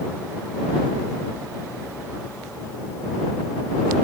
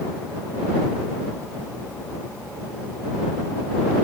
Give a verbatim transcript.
(no speech)